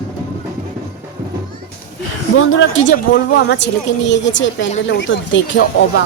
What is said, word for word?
বন্ধুরা কি যে বলবো, আমার ছেলেকে নিয়ে গেছে এই প্যান্ডেলে, ও তো দেখে অবাক।